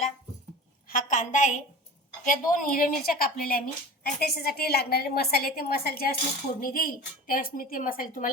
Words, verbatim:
हा कांदा आहे, त्या दोन हिरव्या मिरच्या कापलेल्या मी, आणि त्याच्यासाठी लागणारे मसाले, ते मसाले ज्यावेळेस मी फोडणी देईल त्यावेळेस मी ते मसाले तुम्हाला